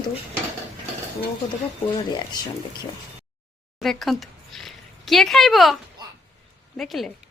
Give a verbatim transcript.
ପୁଅକୁ ଦେବ ପୁଅର ରିଆକ୍ସନ୍ ଦେଖିବ। ଦେଖନ୍ତୁ କିଏ ଖାଇବ ଦେଖିଲେ।